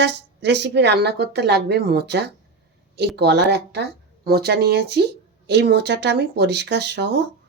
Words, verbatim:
Recipe রান্না করতে লাগবে মোচা। এই কলার একটা মোচা নিয়েছি। এই মোচাটা আমি পরিষ্কার সহ